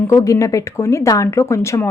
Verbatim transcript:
ఇంకో గిన్నె పెట్టుకొని దాంట్లో కొంచెం